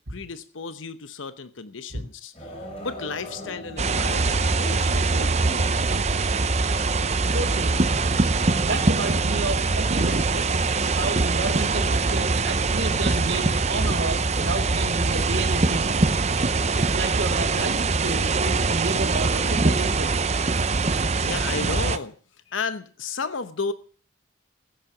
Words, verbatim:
predispose you to certain conditions, but lifestyle and environment also play a role. Noting that reminds me of how logical thinking actually does work on or off without needing to really think. It's like your mental state changes to move about independently. Yeah, I know. And some of those